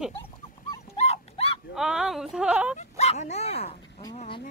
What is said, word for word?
아 무서워? 안아. 어, 안아.